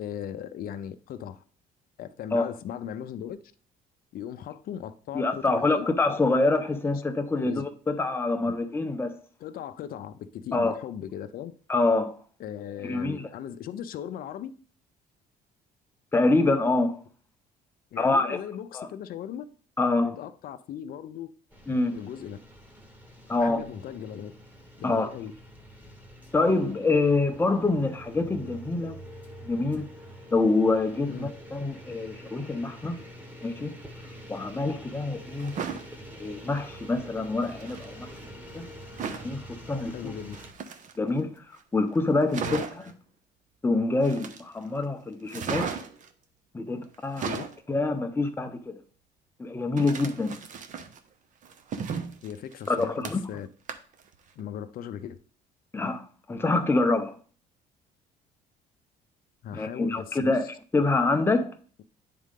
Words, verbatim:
آه، يعني قطع. يعني بتعمل بعد اه، بعد ما يعملوا سندوتش، يقوم حاطه مقطعه قطع يقطعه لك كده. قطع صغيره بحيث ان انت تاكل يا دوب بز- القطعه على مرتين بس. قطع قطع بالكتير اه. بالحب كده، فاهم؟ اه. آه، جميله. عامل زي- شفت الشاورما العربي؟ تقريبا اه. اه، يعني بيبقى عارف. زي بوكس كده شاورما، اه. متقطع فيه برضو امم. الجزء ده. حاجه في اه. منتهى الجمدان، جميله اه. قوي. طيب، آه برضو من الحاجات الجميله. جميل. لو جيت مم. مثلا آه شويت اللحمه، ماشي، وعملت بقى ايه، آه، محشي مثلا ورق عنب او محشي كوسه. جميل، خصوصا حلو الكوسه. جدا. جميل. والكوسه بقى تمسكها، تقوم جاي محمرها في الفيجيتار، بتبقى حاجه مفيش بعد كده، بتبقى جميله جدا. هي فكره الصراحه، بس جربتها؟ آه، ما جربتهاش قبل كده. لا، انصحك تجربها. يعني هحاول، لو بس كده بص. اكتبها عندك.